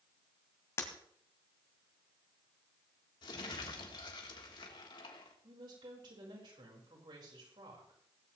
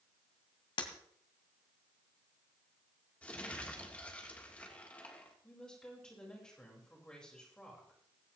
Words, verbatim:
We must go to the next room for Grace's frock.